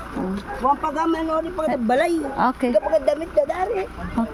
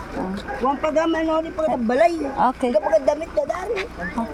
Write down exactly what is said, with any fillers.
Mga pagama na rin pagkabalay. Okay. Kapag damit na dari.